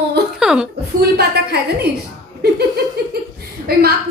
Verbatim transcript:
ফুল পাতা খায় জানিস ওই মা